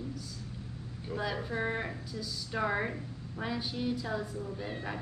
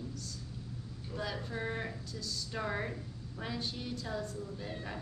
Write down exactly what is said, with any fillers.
Go but for, for to start, why don't you tell us a little bit about